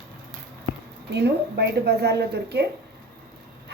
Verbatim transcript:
నేను బయట బజార్లో దొరికే